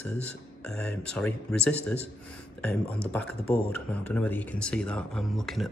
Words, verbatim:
um, sorry, resistors um, on the back of the board. Now, I don't know whether you can see that. I'm looking at